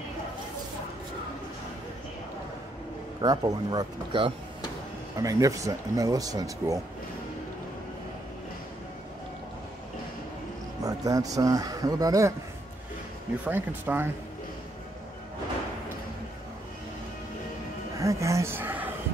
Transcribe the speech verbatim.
Grappling replica. A Magnificent and Maleficent school. But that's uh, really about it. New Frankenstein. Alright guys.